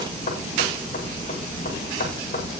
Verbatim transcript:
(no speech)